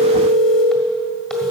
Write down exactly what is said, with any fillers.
(no speech)